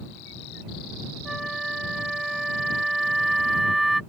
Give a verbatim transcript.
(no speech)